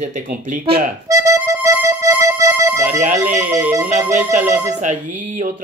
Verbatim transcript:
se te complica. Variarle una vuelta, lo haces allí, otra